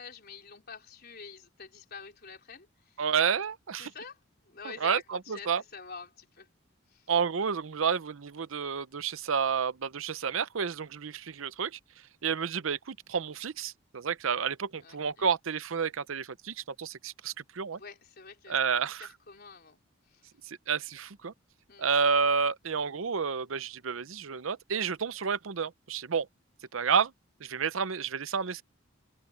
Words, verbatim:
mais ils l'ont pas reçu et ils ont t'as disparu tout l'après-midi. Ouais. C'est ça? Non, ouais, c'est un peu ça. Savoir un petit peu. En gros, donc j'arrive au niveau de, de chez sa bah, de chez sa mère, quoi, et donc je lui explique le truc, et elle me dit: «Bah écoute, prends mon fixe». C'est vrai qu'à l'époque, on pouvait encore téléphoner avec un téléphone fixe, maintenant c'est presque plus en vrai. Ouais, c'est vrai que c'était euh... hyper commun avant. C'est assez fou, quoi. Mmh. Euh, et en gros, euh, bah, je dis: «Bah vas-y, je note», et je tombe sur le répondeur. Je dis: «Bon, c'est pas grave, je vais, mettre un je vais laisser un message».